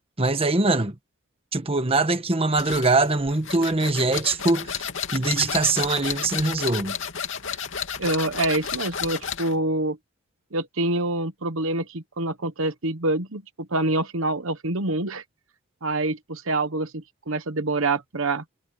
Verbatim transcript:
Mas aí, mano, tipo, nada que uma madrugada muito energético e dedicação ali você não resolva. Eu, é isso mesmo. Eu, tipo, eu tenho um problema que quando acontece debug, tipo, pra mim é o final, é o fim do mundo. Aí, tipo, se é algo assim que começa a demorar pra